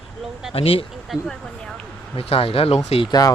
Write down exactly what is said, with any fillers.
ลงอันนี้เองแต่ช่วยคนเดียวไม่ใช่แล้วลงสี่เจ้า